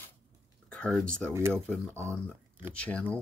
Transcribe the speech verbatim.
cards that we open on the channel.